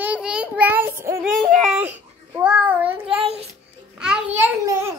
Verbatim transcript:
This is best. Wow, it is. I just made